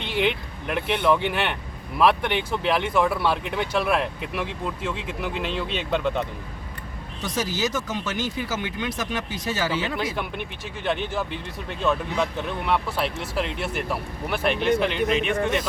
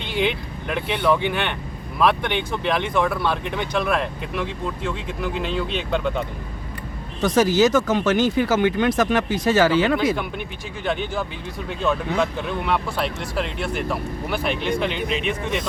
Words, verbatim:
अट्ठासी लड़के लॉगिन हैं, मात्र एक सौ बयालीस ऑर्डर मार्केट में चल रहा है। कितनों की पूर्ति होगी कितनों की नहीं होगी एक बार बता दूंगा। तो सर ये तो कंपनी फिर कमिटमेंट्स अपना पीछे जा रही है ना। फिर कंपनी पीछे क्यों जा रही है? जो आप बीस बीस रुपए की ऑर्डर की बात कर रहे हो वो मैं आपको साइक्लिस्ट का रेडियस देता हूँ, वो मैं साइक्लिस्ट का रेडियस क्यों देता हूँ?